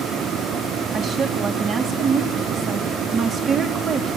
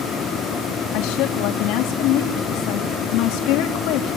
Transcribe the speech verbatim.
I shook like an aspen leaf, so my spirit quaked